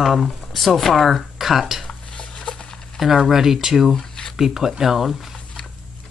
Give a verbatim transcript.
um, so far cut and are ready to be put down.